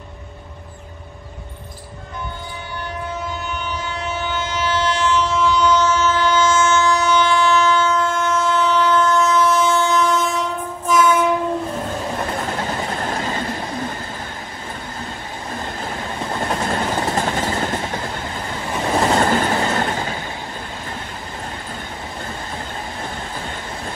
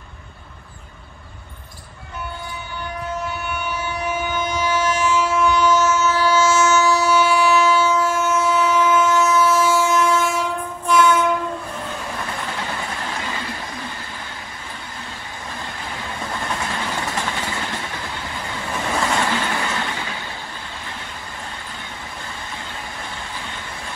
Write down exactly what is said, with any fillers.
(no speech)